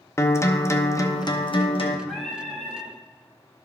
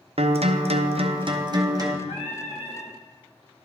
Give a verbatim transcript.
(no speech)